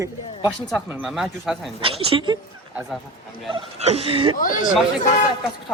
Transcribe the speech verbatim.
Başım çatmır mən, mən Gülşah səndir. Əzafət. Maşın qaz, qaz